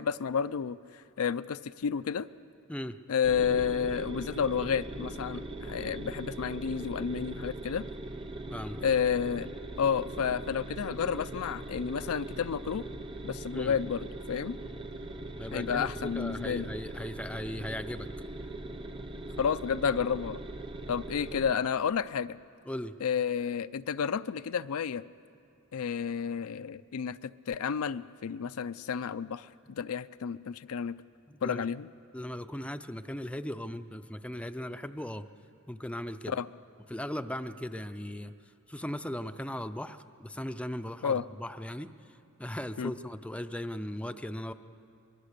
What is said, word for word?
بسمع برضو آه، بودكاست كتير وكده. امم آه، وبالذات لو لغات مثلا، آه، بحب اسمع انجليزي والماني وحاجات كده. فاهم. اه آه، ف- فلو كده هجرب اسمع يعني مثلا كتاب مقروء بس بلغات امم برضو، فاهم؟ هيبقى هيبقى جامد على احسن فكره، بالنسبه هي... لي. هي... هي... هي... هيعجبك. خلاص بجد هجربها. طب ايه كده، انا اقول لك حاجه. قول لي. آه، انت جربت قبل كده هوايه آه، انك تتامل في مثلا السماء او البحر، تفضل قاعد كده تمشي كده انك تتفرج لما عليهم؟ لما بكون قاعد في المكان الهادي، اه ممكن في المكان الهادي اللي انا بحبه، اه ممكن اعمل كده. اه وفي الاغلب بعمل كده يعني، خصوصا مثلا لو مكان على البحر، بس انا مش دايما بروح اقعد على اه البحر يعني. الفرصه ما بتبقاش دايما مواتيه ان انا